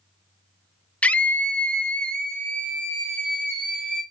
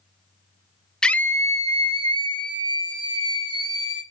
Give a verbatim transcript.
(no speech)